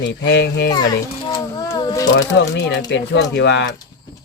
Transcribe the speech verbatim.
นี่แพงแห้งอะไรเพราะช่วงนี้นั้นเป็นช่วงที่ว่า